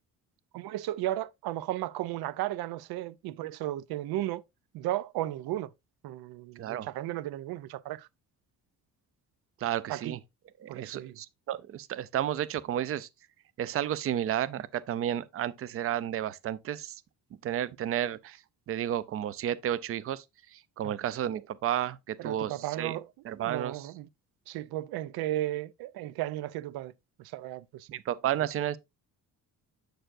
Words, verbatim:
Como eso, y ahora a lo mejor más como una carga, no sé, y por eso tienen uno, dos o ninguno. Mm, Claro, Mucha gente no tiene ninguno, muchas parejas. claro que Aquí, sí. por eso Eso, digo. no, esta- estamos, de hecho, como dices, es algo similar. Acá también antes eran de bastantes, tener, tener, te digo, como siete, ocho hijos, como el caso de mi papá, que Pero tu tuvo papá seis no, no, hermanos. sí, pues, ¿en qué, en qué año nació tu padre? Pues, a ver, pues, Mi papá nació en el